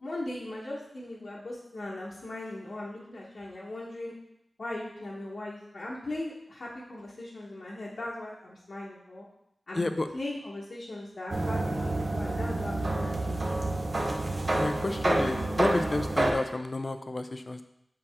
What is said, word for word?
One day you might just see me, we're both sitting and I'm smiling, or I'm looking at you and you're wondering why are you looking at me, why are you smiling? I'm playing happy conversations in my head. That's why I'm smiling for. Yeah, I'm but playing conversations that I've had with you before, and that's why I'm smiling. my question is, what makes them stand out from normal conversations?